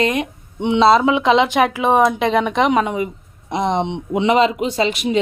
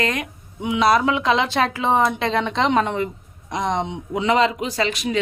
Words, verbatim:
normal colour చార్ట్లో అంటే కనుక మనం ఉన్న వరకు సెలెక్షన్